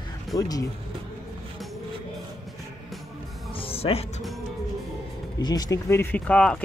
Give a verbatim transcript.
todinho. Certo? E a gente tem que verificar